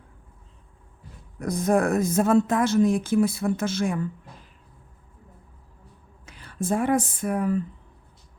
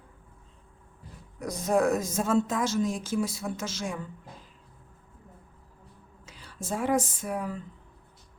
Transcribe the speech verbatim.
завантажений якимось вантажем. Зараз